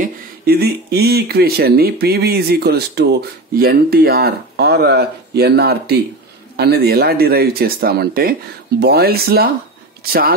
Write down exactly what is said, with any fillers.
ఇది ఈ ఈక్వేషన్ ని PV is equals to NTR are NRT అనేది ఎలా డిరైవ్ చేస్తామంటే బాయిల్స్ లా చాలా